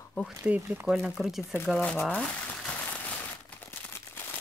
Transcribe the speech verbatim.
Ух ты, прикольно, крутится голова.